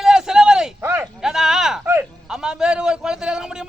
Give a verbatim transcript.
சிலவரை அம்மா பேரு ஒரு குளத்துல இறங்க முடியுமா?